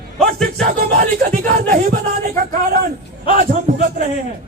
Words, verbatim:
और शिक्षा को मौलिक अधिकार नहीं बनाने का कारण आज हम भुगत रहे हैं।